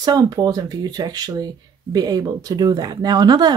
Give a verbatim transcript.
so important for you to actually be able to do that. Now, another